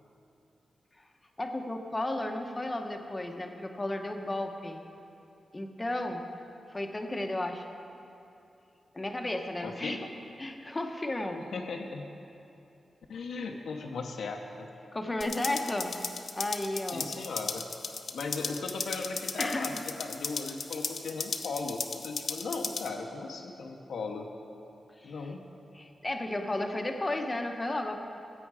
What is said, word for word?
É porque o Collor não foi logo depois, né? Porque o Collor deu o golpe. Então, foi Tancredo, eu acho. Na minha cabeça, né? Não sei. Confirmo. Confirmou certo. Confirmei certo? Aí, ó. Sim, senhora. Mas o que eu tô perguntando aqui tá errado. Você tá, ele colocou Fernando Collor. Então, tipo, não, cara, como assim Fernando Collor? Não. É, porque o Collor foi depois, né? Não foi logo.